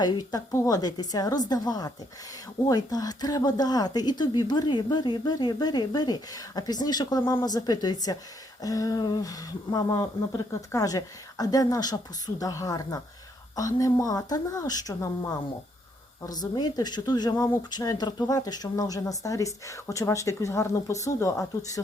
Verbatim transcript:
так поводитися, роздавати. Ой, та, треба дати, і тобі бери, бери, бери, бери, бери. А пізніше, коли мама запитується, е, мама, наприклад, каже, а де наша посуда гарна? А нема, та нащо нам, мамо? Розумієте, що тут вже маму починають дратувати, що вона вже на старість хоче бачити якусь гарну посуду, а тут все